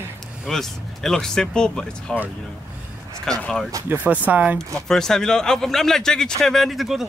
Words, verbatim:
It was, it looks simple, but it's hard, you know. It's kind of hard. Your first time? My first time, you know. I'm, I'm like Jackie Chan, man. I need to go to